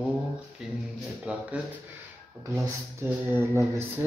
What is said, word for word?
Pour une plaquette, glace de la vaisselle.